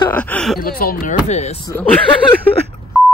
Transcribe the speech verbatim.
He looks all nervous.